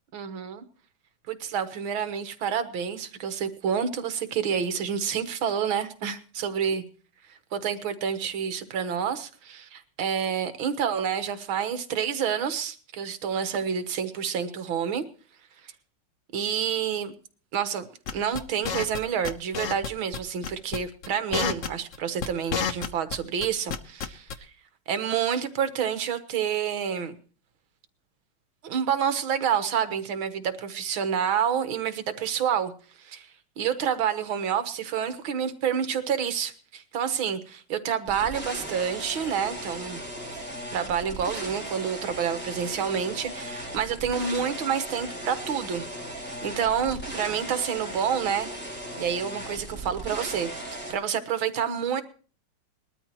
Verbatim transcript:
Uhum. Putz, Lau, primeiramente, parabéns, porque eu sei quanto você queria isso. A gente sempre falou, né, sobre quanto é importante isso pra nós. É, então, né, já faz três anos que eu estou nessa vida de cem por cento home. E, nossa, não tem coisa melhor, de verdade mesmo, assim, porque pra mim, acho que pra você também, a gente tinha falado sobre isso, é muito importante eu ter um balanço legal, sabe, entre a minha vida profissional e minha vida pessoal. E o trabalho em home office foi o único que me permitiu ter isso. Então, assim, eu trabalho bastante, né? Então, trabalho igualzinho quando eu trabalhava presencialmente, mas eu tenho muito mais tempo pra tudo. Então, pra mim tá sendo bom, né? E aí, uma coisa que eu falo pra você, pra você aproveitar muito